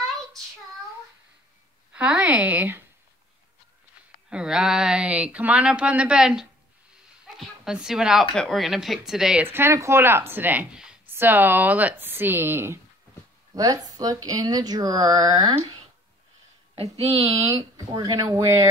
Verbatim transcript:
Hi, Joe. Hi. All right. Come on up on the bed. Okay. Let's see what outfit we're going to pick today. It's kind of cold out today. So, let's see. Let's look in the drawer. I think we're going to wear